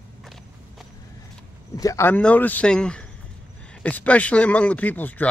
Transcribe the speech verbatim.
I'm noticing, especially among the people's drive.